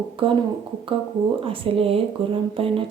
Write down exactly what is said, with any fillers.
కుక్కను కుక్కకు అసలే గుర్రం పైన